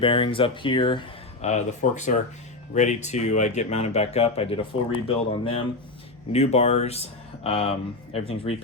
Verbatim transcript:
bearings up here. Uh, the forks are ready to uh, get mounted back up. I did a full rebuild on them. New bars, um, everything's repainted.